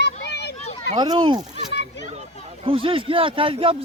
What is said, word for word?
Haru. کوشش کیا تجربه